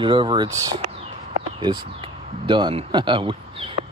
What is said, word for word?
it over, it's it's done.